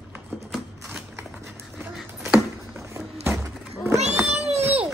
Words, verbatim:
Wait.